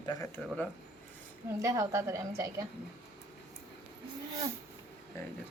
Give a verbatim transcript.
দেখাতে বলো, দেখাও তাড়াতাড়ি, আমি যাই। এই যে